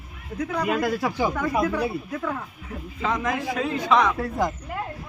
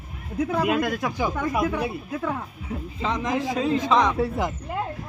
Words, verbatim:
দিতে রহা, চকচক, দিতে রহা, সেই সাপ, সেই সাপ।